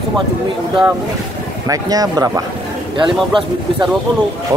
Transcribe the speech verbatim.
Semua cumi udang. Naiknya berapa? Ya lima belas bisa dua puluh. Oh.